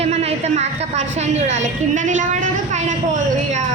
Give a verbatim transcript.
ఏమన్నా అయితే మా అక్క పరిచయం చూడాలి. కింద నిలబడరు, పైన పోదు. ఇక